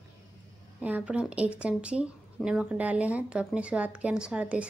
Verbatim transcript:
यहाँ पर हम एक चमची नमक डाले हैं, तो अपने स्वाद के अनुसार दे